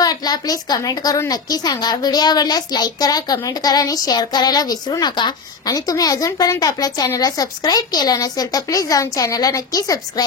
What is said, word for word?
वाटला please comment करून नक्की सांगा। व्हिडिओ आवडल्यास लाईक करा, कमेंट करा आणि शेअर करायला विसरू नका। आणि तुम्ही अजूनपर्यंत आपल्या चॅनलला सबस्क्राईब केलं नसेल तर प्लीज जाऊन चॅनलला नक्की सबस्क्राईब